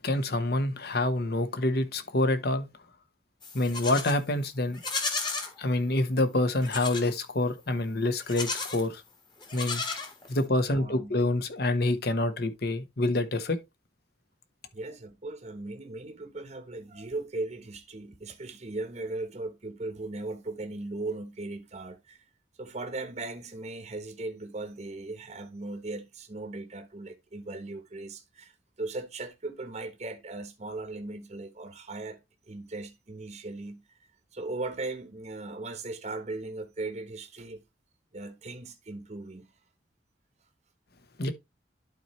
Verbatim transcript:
Can someone have no credit score at all? I mean, what happens then? I mean, if the person have less score, I mean, less credit scores. I mean, if the person took Um, loans and he cannot repay, will that affect? yes, of course. Uh, many many people have like zero credit history, especially young adults or people who never took any loan or credit card. So for them, banks may hesitate because they have no there's no data to like evaluate risk. So such such people might get uh, smaller limits like or higher interest initially. So over time, uh, once they start building a credit history, the things improving. Yeah.